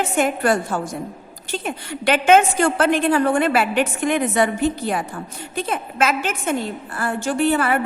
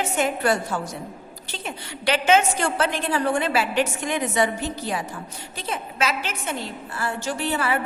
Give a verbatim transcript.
है twelve thousand, ठीक है। डेटर्स के ऊपर लेकिन हम लोगों ने बैड डेट्स के लिए रिजर्व भी किया था, ठीक है। बैड डेट्स यानी जो भी हमारा